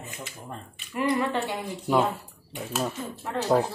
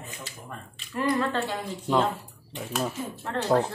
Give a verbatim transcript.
Mà tôi cho anh nhịt chiều. Đấy mà. Mà